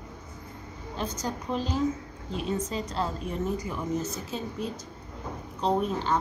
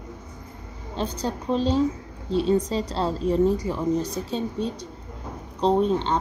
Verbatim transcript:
After pulling, you insert uh, your needle on your second bead, going up